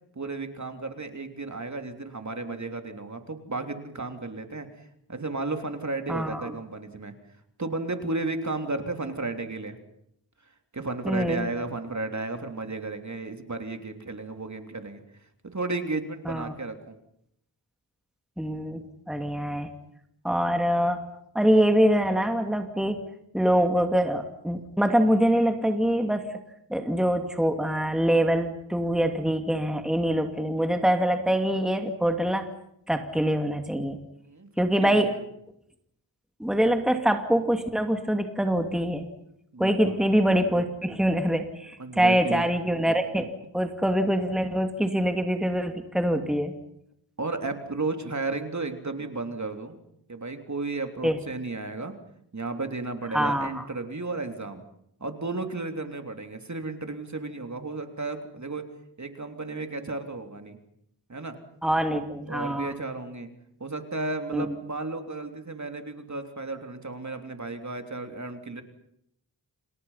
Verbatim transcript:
पूरे वीक काम करते हैं, एक दिन आएगा जिस दिन हमारे मजे का दिन होगा तो बाकी दिन काम कर लेते हैं। ऐसे मान लो फन फ्राइडे होता है हाँ। कंपनी में, तो बंदे पूरे वीक काम करते हैं फन फ्राइडे के लिए, कि फन फ्राइडे हम्म। आएगा, फन फ्राइडे आएगा, फिर मजे करेंगे, इस बार ये गेम खेलेंगे, वो गेम खेलेंगे। तो थोड़ी एंगेजमेंट बना हाँ। के रखूं। हम्म। बढ़िया है। और अ, और ये भी है ना, मतलब कि लोग अगर- मतलब मुझे नहीं लगता कि बस जो छो लेवल टू या थ्री के हैं इन्हीं लोग के लिए, मुझे तो ऐसा लगता है कि ये होटल ना सबके लिए होना चाहिए। हम्म, क्योंकि सबके भाई लिए। मुझे लगता है सबको कुछ ना कुछ तो दिक्कत होती है। कोई बिल्कुल। कितनी भी बड़ी पोस्ट पे क्यों न रहे, चाहे एग्जैक्टली। एच आर ही क्यों न रहे, उसको भी कुछ ना कुछ किसी न किसी से तो दिक्कत होती है। और अप्रोच हायरिंग तो एकदम ही बंद कर दो, कि भाई कोई अप्रोच से ए- नहीं आएगा। यहाँ पे देना पड़ेगा हाँ। इंटरव्यू और एग्जाम, और दोनों क्लियर करने पड़ेंगे, सिर्फ इंटरव्यू से भी नहीं होगा। हो सकता है देखो, एक कंपनी में एक एच आर तो होगा नहीं, है ना, और नहीं तो तो और भी हाँ। एच आर होंगे। हो सकता है मतलब हम्म। मान लो गलती से मैंने भी कोई गलत फायदा उठाना चाहूँ, मैंने अपने भाई का एच आर उनकी